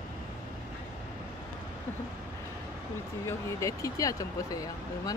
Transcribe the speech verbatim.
우리 집 여기 네티지아 좀 보세요. 얼마나